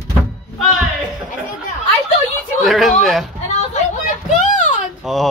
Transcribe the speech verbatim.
I said that. I thought you two were there in there. And I was like, oh my god! Oh.